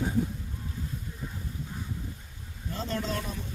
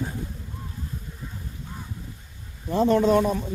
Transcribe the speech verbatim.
ഞാൻ തോന്നുന്നു